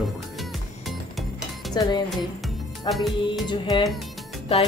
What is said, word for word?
चलें जी, अभी जो है टाइम